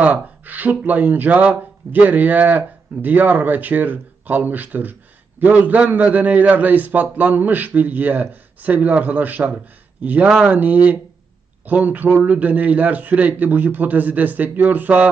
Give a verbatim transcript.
şutlayınca geriye Diyarbakır kalmıştır. Gözlem ve deneylerle ispatlanmış bilgiye sevgili arkadaşlar, yani kontrollü deneyler sürekli bu hipotezi destekliyorsa